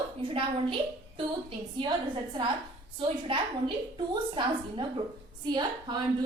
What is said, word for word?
you should have only two things. Here results are, so you should have only two stars in a group. See here how I am doing.